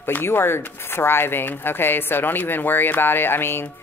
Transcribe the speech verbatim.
but you are thriving, okay? So don't even worry about it. I mean,